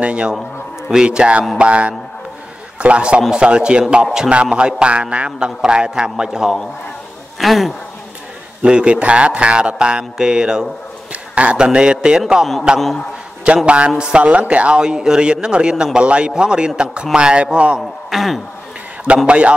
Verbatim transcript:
này nhom vì chàm bàn là sòng sờ chiêng đọp cho nam hơi pa nám đang prai tham mạch hỏng lư cái thá thà là tam kê đâu à tần này tiến còn đằng chẳng bàn sờ lắng cái ao riêng nó riêng đằng bà lây phong riêng đằng khmai phong đầm bay